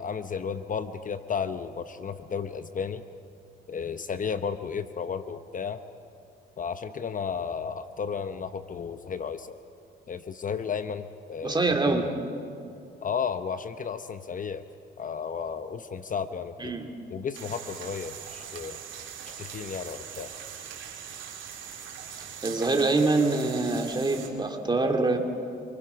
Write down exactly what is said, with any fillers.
عامل زي الواد بالدي كده بتاع برشلونة في الدوري الاسباني. آه، سريع برضو، افرا برضو وبتاع. فعشان كده انا اختار يعني ان أنا احطه ظهير ايسر. آه، في الظهير الايمن قصير اه قوي. آه، هو عشان كده اصلا سريع. آه، هو اسهم صعب يعني كده. امم. وجسمه حتى صغير، مش مش تخين يعني ولا بتاع. الظهير الايمن آه، شايف اختار